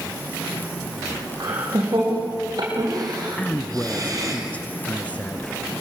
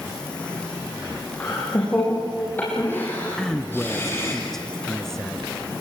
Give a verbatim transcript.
And well.